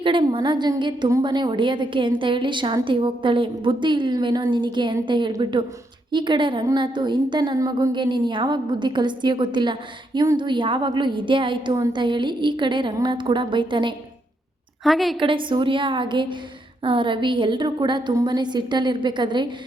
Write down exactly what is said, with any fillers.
ಈ ಕಡೆ ಮನೋಜಂಗೆ ತುಂಬಾ ಹೊಡೆಯೋದಕ್ಕೆ ಅಂತ ಹೇಳಿ ಶಾಂತಿ ಹೋಗ್ತಾಳೆ. ಬುದ್ಧಿ ಇಲ್ವೇನೋ ನಿನಗೆ ಅಂತ ಹೇಳಿಬಿಟ್ಟು. ಈ ಕಡೆ ರಂಗನಾಥು, ಇಂಥ ನನ್ನ ಮಗುಂಗೆ ನೀನು ಯಾವಾಗ ಬುದ್ಧಿ ಕಲಿಸ್ತೀಯೋ ಗೊತ್ತಿಲ್ಲ, ಇವಂದು ಯಾವಾಗಲೂ ಇದೇ ಆಯಿತು ಅಂತ ಹೇಳಿ ಈ ಕಡೆ ರಂಗನಾಥ್ ಕೂಡ ಬೈತಾನೆ. ಹಾಗೆ ಈ ಕಡೆ ಸೂರ್ಯ ಹಾಗೆ ರವಿ ಎಲ್ಲರೂ ಕೂಡ ತುಂಬಾ ಸಿಟ್ಟಲ್ಲಿರಬೇಕಾದ್ರೆ